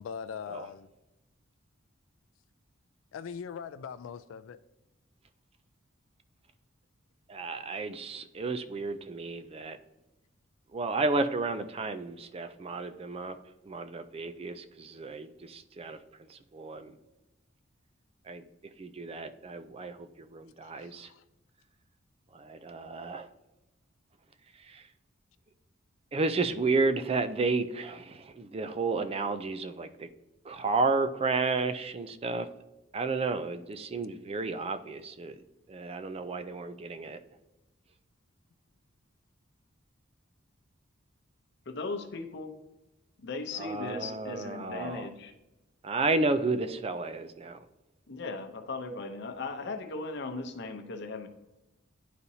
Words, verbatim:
But uh, I mean, you're right about most of it. Uh, I just, it was weird to me that, well, I left around the time Steph modded them up, modded up the Atheist, because I just, out of principle, I'm, I, if you do that, I, I hope your room dies. But, uh, it was just weird that they, the whole analogies of like the car crash and stuff, I don't know, it just seemed very obvious. It, uh, I don't know why they weren't getting it. For those people, they see this uh, as an advantage. I know who this fella is now. Yeah, I thought everybody did. I, I had to go in there on this name because they haven't